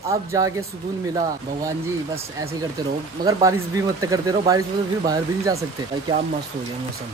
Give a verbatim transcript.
अब जाके सुकून मिला। भगवान जी बस ऐसे ही करते रहो, मगर बारिश भी मत करते रहो, बारिश में तो फिर बाहर भी नहीं जा सकते भाई। क्या मस्त हो गया मौसम।